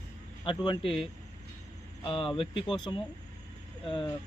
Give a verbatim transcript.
అటువంటి వ్యక్తి కోసము